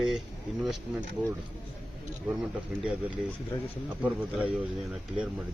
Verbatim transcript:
Investment board government of ಇಂಡಿಯಾದಲ್ಲಿ ಅಪರ ಭದ್ರಾ ಯೋಜನೆಯನ್ನು ಕ್ಲಿಯರ್ ಮಾಡಿದೆ.